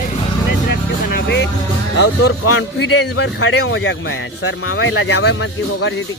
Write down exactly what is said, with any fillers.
अब तोर कॉन्फिडेंस पर खड़े हो जग मैं सर मावा ला जावे मत की होकर जीती